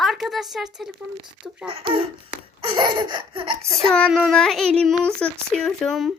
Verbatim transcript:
Arkadaşlar telefonu tuttu bıraktım. Şu an ona elimi uzatıyorum.